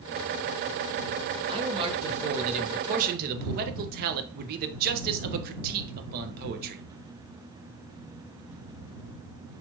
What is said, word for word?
I remarked before that in proportion to the poetical talent would be the justice of a critique upon poetry.